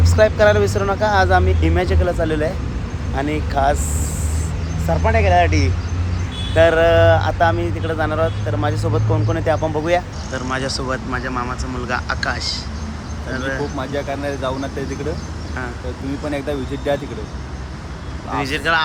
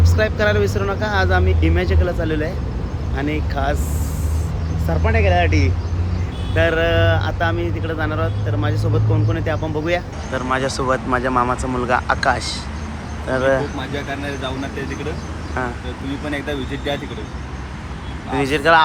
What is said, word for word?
Subscribe करायला विसरू नका. आज आम्ही इमॅजिकला चाललेलो आहे आणि खास सरपाट्या केल्यासाठी. तर आता आम्ही तिकडे जाणार आहोत. तर माझ्यासोबत कोण कोण आहे ते आपण बघूया. तर माझ्यासोबत माझ्या मामाचा मुलगा आकाश. तर खूप मजा करणारे जाऊ ना ते तिकडे. हां, तर तुम्ही पण एकदा व्हिजिट द्या तिकडे. व्हिजिट करा.